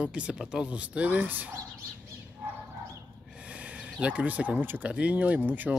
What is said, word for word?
Lo quise para todos ustedes, ya que lo hice con mucho cariño y mucho